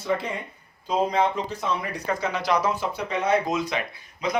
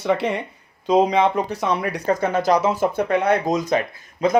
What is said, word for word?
रखें तो मैं आप लोग के सामने डिस्कस करना चाहता हूं। सबसे पहला है गोल सेट, मतलब